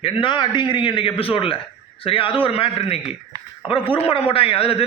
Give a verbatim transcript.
என்ன அடிங்கிறீங்க இன்றைக்கி எபிசோடில் சரியா, அது ஒரு மேட்ரு இன்றைக்கி. அப்புறம் குறும்படம் போட்டாங்க, அதில்